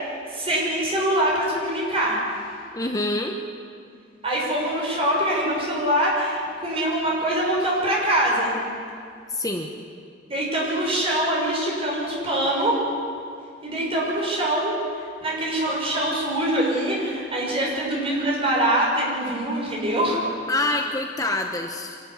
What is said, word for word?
sem nem celular para se comunicar. Uhum. Aí fomos no shopping, carreguei o celular, comemos uma coisa e voltamos para casa. Sim. Deitamos no chão, ali esticamos o pano e deitamos no chão, naquele chão, chão sujo ali. A gente deve ter dormido com as baratas, não viu, entendeu? Ai, coitadas.